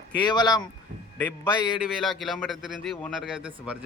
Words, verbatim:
కేవలం డెబ్బై ఏడు వేల కిలోమీటర్ తిరిగింది. ఓనర్గా అయితే వర్జన్